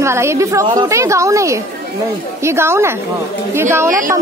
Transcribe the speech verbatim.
वाला ये भी फ्रॉक सूट है, ये गाउन है, ये नहीं ये गाउन है, ये गाउन है।